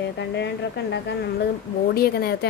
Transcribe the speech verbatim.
കണ്ടെയ്നറൊക്കെ ഉണ്ടാക്കാൻ നമ്മൾ ബോഡിയൊക്കെ നേരത്തെ